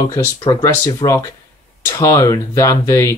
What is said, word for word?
focused progressive rock tone than the